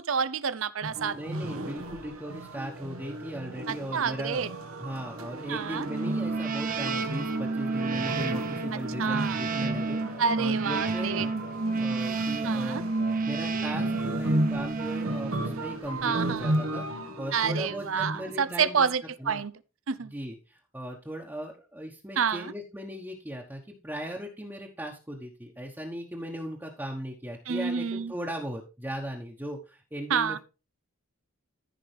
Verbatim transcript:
कुछ और भी करना पड़ा साथ नहीं, में? नहीं, बिल्कुल रिकवरी स्टार्ट हो गई थी ऑलरेडी और अच्छा, मेरा ग्रेट। हाँ, और एक दिन हाँ। में नहीं ऐसा बहुत टाइम बीस पच्चीस दिन में मुझे नोटिसेबल अच्छा। रिज़ल्ट दिखने लगे अरे और वाह! जैसे ग्रेट। अ, कि अ, हाँ। मेरा टास्क जो है, काम जो है ऑफ़िस में ही कंप्लीट हाँ, हो हाँ। जाता था और थोड़ा अरे बहुत जब वाह! मैंने सबसे टाइम लगता पॉज़िटिव था पॉइंट। जी अ, थोड़ा और इसमें हाँ। चेंजेस मैंने ये किया था कि प्रायोरिटी मेरे टास्क को दी थी। ऐसा नहीं कि मैंने उनका काम नहीं किया, हुँ, किया लेकिन हुँ। थोड़ा बहुत, ज़्यादा नहीं, जो एंडिंग में हाँ।